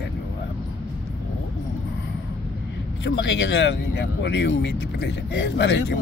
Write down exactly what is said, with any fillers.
Ano, uh, sumakay ka na lang niya. Kung ano yung medyo pa na siya. Eh, parang